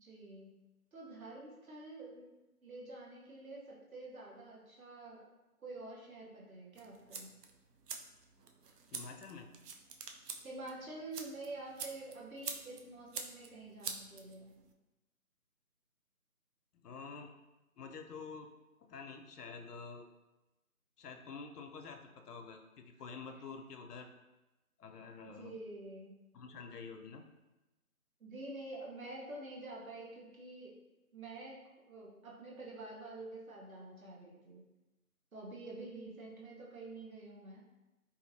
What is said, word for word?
जी। तो धर्म स्थल ले जाने के लिए सबसे ज़्यादा अच्छा कोई और शहर पता है क्या आपको? हिमाचल में। हिमाचल में या फिर अभी इस मौसम में कहीं जाने के लिए? अ, मुझे तो पता नहीं, शायद अ, शायद तुम तुमको शायद पता होगा क्योंकि कोयम्बतूर के उधर अगर अ, जी। तुम शन गई होगी ना। जी नहीं, मैं तो नहीं जा पाई क्योंकि मैं अ, अपने परिवार वालों के साथ जाना चाह रही थी। तो अभी अभी रिसेंट में तो कहीं नहीं गई हूँ मैं।